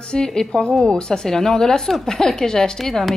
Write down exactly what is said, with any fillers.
Et poireaux, ça c'est le nom de la soupe que j'ai acheté dans mes